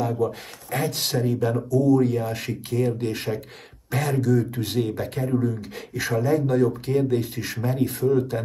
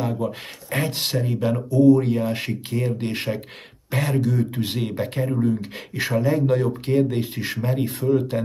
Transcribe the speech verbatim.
egyszeriben óriási kérdések pergőtüzébe kerülünk, és a legnagyobb kérdést is meri föltenni